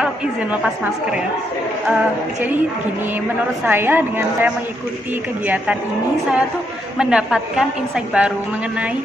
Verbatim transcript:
Oh, izin lepas masker ya. Uh, jadi gini, menurut saya dengan saya mengikuti kegiatan ini, saya tuh mendapatkan insight baru mengenai